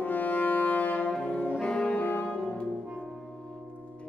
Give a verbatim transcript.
(no speech)